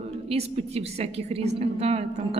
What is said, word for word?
іспитів всяких різних, да, там